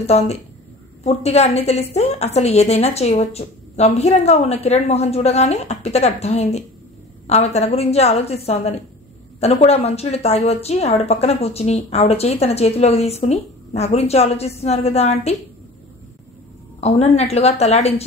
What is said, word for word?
తెలుస్తోంది. పూర్తిగా అన్నీ తెలిస్తే అసలు ఏదైనా చేయవచ్చు. గంభీరంగా ఉన్న కిరణ్ మోహన్ చూడగానే అర్పితకు అర్థమైంది ఆమె తన గురించి ఆలోచిస్తోందని. తను కూడా మంచుళ్ళు తాగి వచ్చి ఆవిడ పక్కన కూర్చుని ఆవిడ చేయి తన చేతిలోకి తీసుకుని, నా గురించి ఆలోచిస్తున్నారు కదా ఆంటీ, అవునన్నట్లుగా తలాడించి